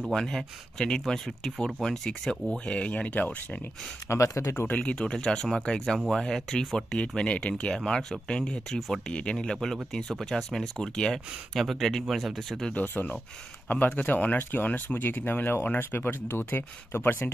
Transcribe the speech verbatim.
One है, standard point fifty four point six है, ओ है यानी कि आउटस्टैंडिंग। अब बात करते हैं टोटल की। टोटल चार सौ मार्क का एग्जाम हुआ है, थ्री फोर्टी एट मैंने अटेंड किया है, मार्क्स ऑब्टेन्ड है थ्री फोर्टी एट यानी लगभग लगभग तीन सौ पचास मैंने स्कोर किया है। यहाँ पर क्रेडिट पॉइंट्स आप देख सकते हो दो सौ नौ। अब बात करते हैं ऑनर्स की। ऑनर्स मुझे कितना मिला, ऑनर्स पेपर दो थे तो परसेंटेज